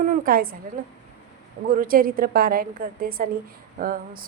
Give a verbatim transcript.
म्हणून काय झालं ना, गुरुचरित्र पारायण करतेस आणि